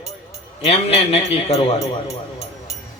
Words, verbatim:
એમને નક્કી કરવા